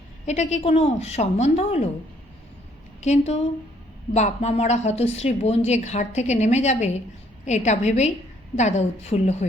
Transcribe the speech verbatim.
এটা কি কোনো সম্বন্ধ হলো? কিন্তু বাপ মা মরা হতশ্রী বোন যে ঘাট থেকে নেমে যাবে এটা ভেবেই দাদা উৎফুল্ল হয়ে